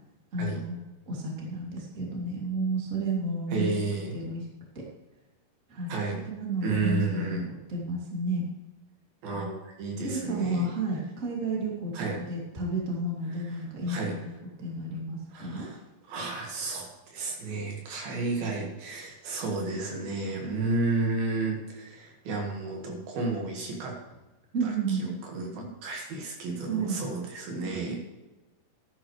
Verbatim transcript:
あのはい。お酒なんですけどね、もうそれも美味しくて美味えしくて、はい、はい。今のうところそれをーん。持ってますね。ああ、いいで K すさんは、ね。はい、海外旅行とはい。かで食べたものでなんか印象はい。に残ってるのありますか？ああ、そうですね。海外、そうですね。うーん。いや、もう、どこも美味しかっうんた記憶ばっかりですけど、うん。はい。そうですね。